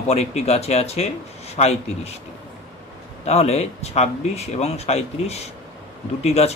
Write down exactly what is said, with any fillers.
অপর একটি গাছে আছে সাঁইত্রিশটি। তাহলে ছাব্বিশ এবং সাঁইত্রিশ দুটি গাছ